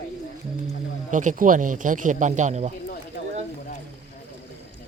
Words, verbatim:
เราแกกลัวนี่แถวเขตบ้านเจ้านี่บ่